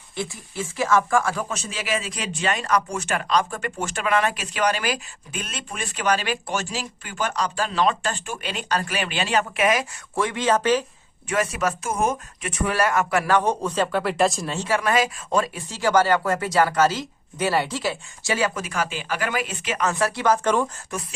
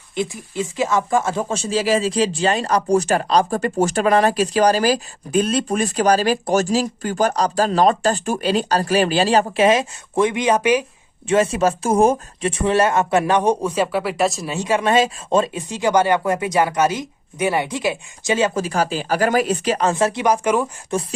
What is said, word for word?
इसके आपका अगला क्वेश्चन दिया गया है, देखिए डिजाइन अ पोस्टर, आपको पे पोस्टर बनाना है किसके बारे में, दिल्ली पुलिस के बारे में, कॉजनिंग people of the not touch to any unclaimed, यानी आपका क्या है कोई भी यहाँ पे जो ऐसी वस्तु हो जो छूने लायक आपका ना हो उसे आपका पे टच नहीं करना है और इसी के बारे में आपको यहाँ पे जानकारी देना है। ठीक है, चलिए आपको दिखाते हैं। अगर मैं इसके आंसर की बात करूं तो